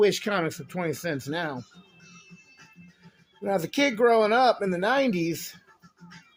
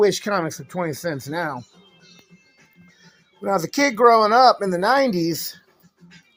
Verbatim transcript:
Wish comics for twenty cents now. When I was a kid growing up in the nineties,